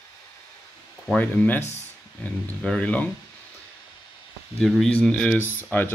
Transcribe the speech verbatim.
quite a mess and very long. The reason is I